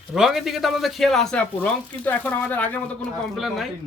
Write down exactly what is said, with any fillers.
রঙের দিকে তো আমাদের খেয়াল আছে আপু, রং কিন্তু এখন আমাদের আগের মতো কোনো কমপ্লেন নাই।